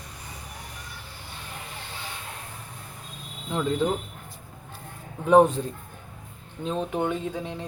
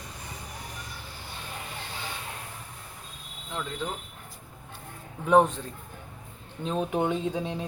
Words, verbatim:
ನೋಡಿರಿ, ಇದು ಬ್ಲೌಸ್ ರೀ. ನೀವು ತೋಳಿಗೆ ಇದನ್ನೇನು